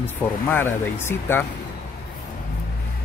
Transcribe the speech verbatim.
informar a Daisita